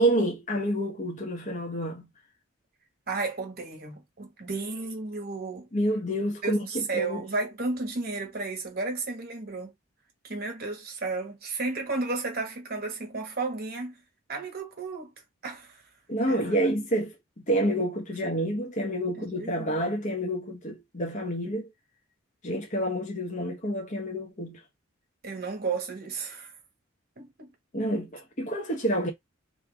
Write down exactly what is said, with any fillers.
N, amigo oculto no final do ano. Ai, odeio. Odeio. Meu Deus, Meu Deus como do que céu, pode? vai tanto dinheiro pra isso. Agora que você me lembrou. Que, meu Deus do céu. Sempre quando você tá ficando assim com a folguinha, amigo oculto. Não, e aí você tem amigo oculto de amigo, tem amigo oculto do trabalho, tem amigo oculto da família. Gente, pelo amor de Deus, não me coloquem amigo oculto. Eu não gosto disso. Não, e quando você tira alguém